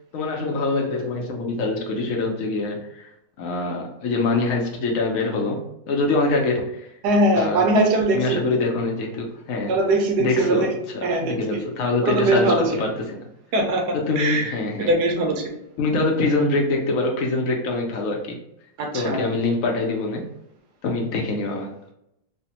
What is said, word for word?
তোমার আসলে ভালো লাগতেছে, তোমার একটা মুভি সাজেস্ট করি, সেটা হচ্ছে গিয়ে আহ ওই যে মানি হাইস্ট যেটা বের হলো, তো যদিও অনেক আগের। হ্যাঁ হ্যাঁ, আহ মানি হাইস্ট আমি তুমি দেখছি। আশা করি দেখো না, যেহেতু হ্যাঁ ওটা দেখছি দেখছি দেখছো, ওটা দেখছি, আচ্ছা হ্যাঁ দেখে দেখছি। ফেলছো, তাহলে তো ওটা তো এটা বেশ সাজেস্ট ভালো করতে ছিল। পারতেছি না। তো তুমি, হ্যাঁ এটা হ্যাঁ, বেশ ভালো ছিল। তুমি তাহলে প্রিজন ব্রেক দেখতে পারো, প্রিজন ব্রেকটা অনেক ভালো আর কি। আচ্ছা। তোমাকে আমি লিঙ্ক পাঠিয়ে দিব না, তুমি দেখে নিও আমার।